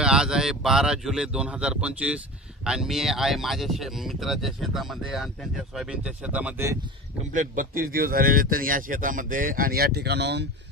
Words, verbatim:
आज आहे बारा जुलै दोन हजार पंचवीस आणि मी आहे माझ्या शे मित्राच्या शेतामध्ये आणि त्यांच्या सोयाबीनच्या शेतामध्ये कंप्लीट बत्तीस दिवस झालेले तर या शेतामध्ये आणि या ठिकाणाहून